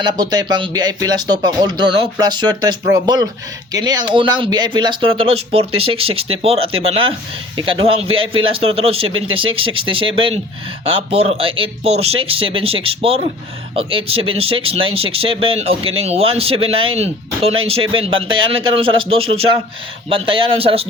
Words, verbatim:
na po tayo pang V I P last to pang old draw no plus your tres probable kini ang unang V I P last to na tulos forty-six sixty-four at iba na ikaduhang V I P last to na tulos seventy-six sixty-seven ah for uh, eight forty-six seven sixty-four og eight seventy-six nine sixty-seven og kining one seventy-nine two ninety-seven bantayan karon sa alas dos siya bantayan sa alas